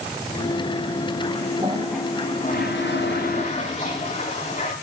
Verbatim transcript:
(no speech)